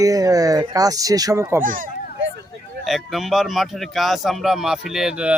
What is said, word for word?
কাজ শেষ হবে কবে? এক নম্বর মাঠের কাজ আমরা মাহফিলের